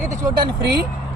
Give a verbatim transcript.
ఇది చూడడానికి ఫ్రీ